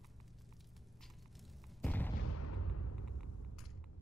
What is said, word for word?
(no speech)